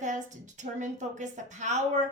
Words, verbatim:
best to determine, focus the power